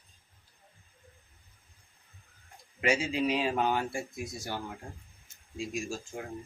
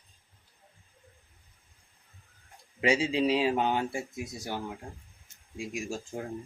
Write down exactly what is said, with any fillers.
ఇప్పుడైతే దీన్ని మనం అంతా తీసేసాం అనమాట. దీనికి ఇదిగో చూడండి,